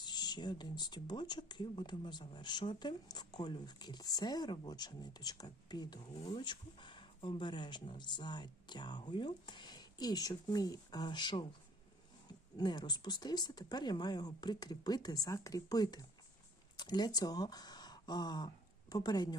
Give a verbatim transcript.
Ще один стібочок і будемо завершувати. Вколюю в кільце, робоча ниточка під голочку, обережно затягую. І щоб мій шов не розпустився, тепер я маю його прикріпити, закріпити. Для цього попередньо